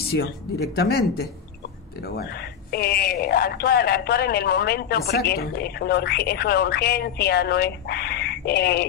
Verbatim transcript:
directamente, pero bueno. Eh, actuar, actuar en el momento. Exacto. Porque es, es, una urge, es una urgencia, no es... Eh,